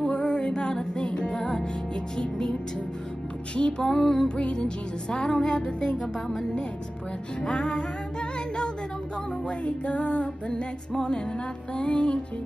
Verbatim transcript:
worry about a thing, God. You keep me too. But keep on breathing, Jesus. I don't have to think about my next breath. I, I know that I'm gonna wake up the next morning, and I thank you.